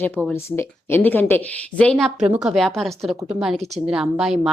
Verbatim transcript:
ఆశ్చర్యపోవలసిందే. ఎందుకంటే జైనబ్ ప్రముఖ వ్యాపారస్తుల కుటుంబానికి చెందిన అమ్మాయి.